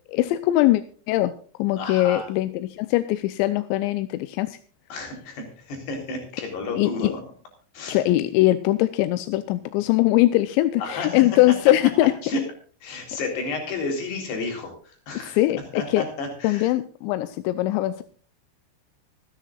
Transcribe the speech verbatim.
Ese es como el miedo, como que Ajá. la inteligencia artificial nos gane en inteligencia. Que no lo Y, y, dudo. cla- y- y el punto es que nosotros tampoco somos muy inteligentes. Entonces, Se tenía que decir y se dijo. sí, es que también, bueno, si te pones a pensar,